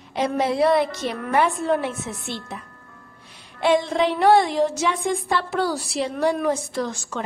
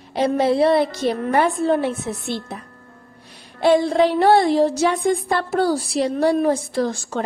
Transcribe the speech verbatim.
en medio de quien más lo necesita. El reino de Dios ya se está produciendo en nuestros corazones.